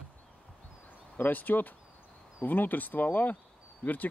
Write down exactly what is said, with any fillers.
растет внутрь ствола вертикально.